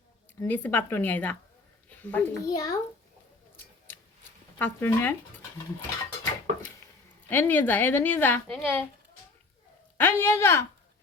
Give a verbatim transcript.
দিছি পাত্র নিয়ে যা পাত্র নিয়ে এ নিয়ে যা এ নিয়ে যা এ নিয়ে যা